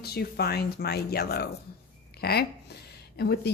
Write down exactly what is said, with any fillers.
to find my yellow, okay? And with the